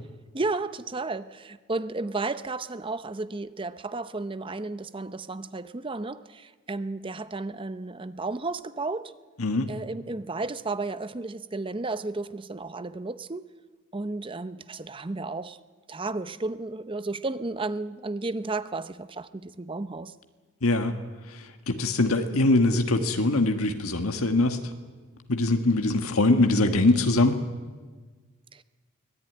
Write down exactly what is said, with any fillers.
Ja, total. Und im Wald gab's dann auch also die der Papa von dem einen, das waren das waren zwei Brüder, ne? Ähm, der hat dann 'n 'n Baumhaus gebaut, Mhm. äh, im im Wald. Das war aber ja öffentliches Gelände, also wir durften das dann auch alle benutzen. Und, ähm, also da haben wir auch Tage, Stunden also Stunden an an jedem Tag quasi verbracht in diesem Baumhaus. Ja. Gibt es denn da irgendwie 'ne Situation, an die du dich besonders erinnerst? Mit diesen mit diesen Freunden, mit dieser Gang zusammen?